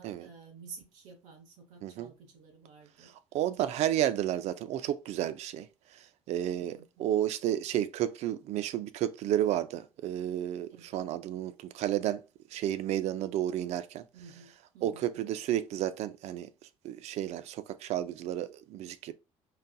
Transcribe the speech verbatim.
Evet. eee, müzik yapan Hı sokak hı. çalgıcıları vardı. Onlar her yerdeler zaten. O çok güzel bir şey. Hı Ee, hı. o işte şey köprü meşhur bir köprüleri vardı. Ee, Evet. şu an adını unuttum. Kaleden şehir meydanına doğru inerken. Hı hı. Hı O hı. köprüde sürekli zaten hani şeyler sokak şarkıcıları müzik